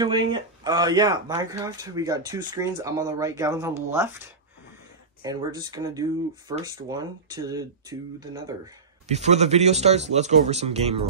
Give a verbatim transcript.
Doing, uh, yeah, Minecraft. We got two screens. I'm on the right, Gavin's on the left. And we're just gonna do first one to, to the nether. Before the video starts, let's go over some game rules.